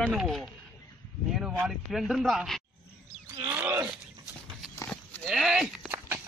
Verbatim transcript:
నువ్వు నేను వాడి ఫ్రెండ్ రా